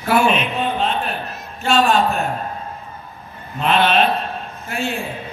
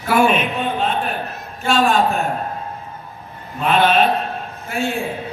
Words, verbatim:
कहो। एक और बात है। क्या बात है महाराज? कहिए।